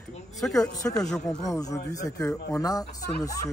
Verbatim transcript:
Ce que, ce que je comprends aujourd'hui, c'est qu'on a ce monsieur